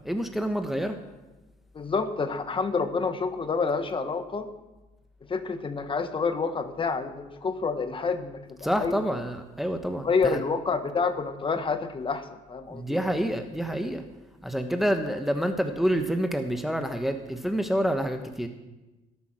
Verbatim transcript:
ايه المشكله اما تغيرها؟ بالظبط، الح- حمد ربنا وشكره ده ملهاش علاقة بفكرة إنك عايز تغير الواقع بتاعك. ده مش كفر ولا إلحاد إنك تبقى صح عايز طبعا، ايوه طبعا تغير ده. الواقع بتاعك وإنك تغير حياتك للأحسن. فاهم دي قصدي؟ حقيقه، دي حقيقه. عشان كده ل- لما انت بتقول الفيلم كان بيشاور على حاجات، الفيلم شاور على حاجات كتير.